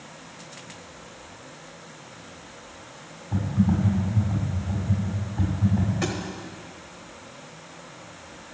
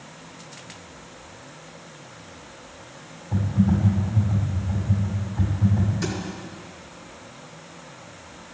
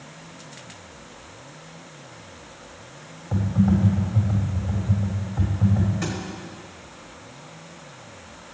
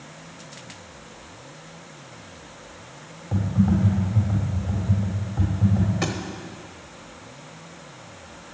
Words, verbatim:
(no speech)